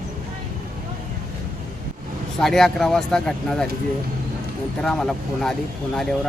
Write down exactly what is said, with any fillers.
साडे अकरा वाजता घटना झाली. नंतर आम्हाला फोन आली. फोन आल्यावर